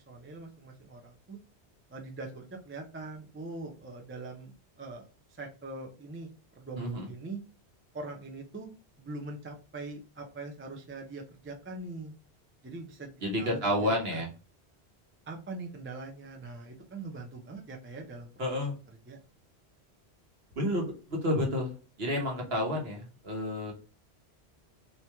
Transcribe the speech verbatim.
personil masing-masing orang tuh, eee, di dashboard-nya kelihatan, oh, eee, dalam, eee, cycle ini per dua minggu Mhm. ini, orang ini tuh belum mencapai apa yang seharusnya dia kerjakan nih. Jadi bisa Jadi diketahui ketahuan ya? sebenarnya apa nih kendalanya. Nah, itu kan ngebantu banget ya, Kak, ya dalam Heeh. performa kerja. Bener, betul betul. Jadi emang ketahuan ya, eee